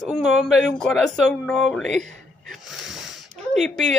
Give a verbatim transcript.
un hombre de un corazón noble y pidió